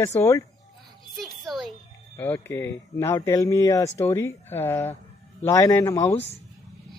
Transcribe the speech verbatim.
Years old? Six old. Okay. Now tell me a story. Uh, Lion and a Mouse.